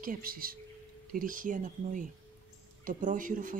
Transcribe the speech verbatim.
σκέψεις, τη ρηχή αναπνοή, το πρόχειρο φαγητό.